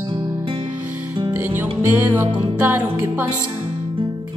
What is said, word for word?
Teño medo a contar o que pasa, que